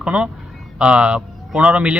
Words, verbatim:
এখনও পনেরো মিলিয়ন